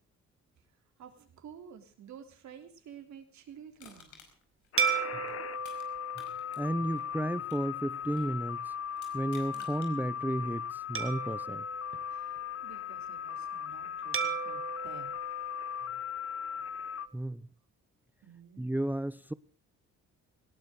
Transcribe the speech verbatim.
Of course, those fries were my children. And you cry for fifteen minutes when your phone battery hits one percent. Because I was not ready for that. Hmm. You are so